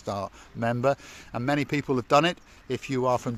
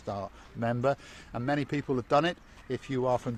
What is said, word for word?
Star member, and many people have done it. If you are from